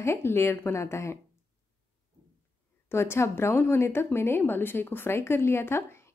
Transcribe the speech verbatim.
है, लेयर बनाता है। तो अच्छा ब्राउन होने तक मैंने बालूशाही को फ्राई कर लिया था।